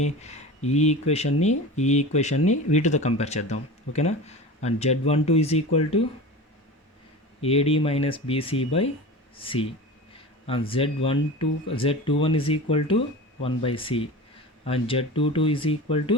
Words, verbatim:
ఈ ఈక్వేషన్ని ఈ ఈక్వేషన్ని వీటితో కంపేర్ చేద్దాం, ఓకేనా. And Z one two is equal to AD minus BC by C, and Z one two Z two one is equal to one by C, and Z two two is equal to